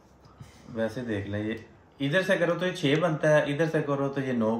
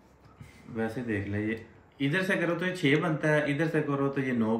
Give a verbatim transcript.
वैसे देख ले, ये इधर से करो तो ये छः बनता है, इधर से करो तो ये नौ